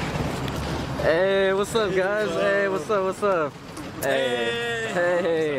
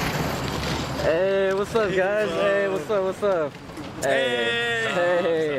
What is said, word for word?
Hey, what's up, guys? Hey, what's up? What's up? Hey, hey. hey.